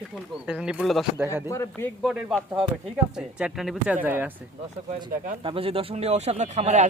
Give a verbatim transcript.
phone করব এটা নিপুলটা দর্শক দেখা দিই একবারে বিগ বডির বাচ্চা হবে ঠিক আছে চারটা নিপুল চার জায়গায় আছে দর্শক ভাই দেখান তারপর যে দর্শক নিয়ে অবশ্যই আপনার খামারে